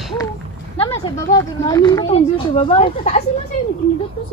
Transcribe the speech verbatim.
Naman sa baba. Namin ba itong view sa baba? Sa taas naman sa'yo. Nindot ko